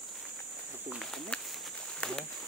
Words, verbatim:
Nó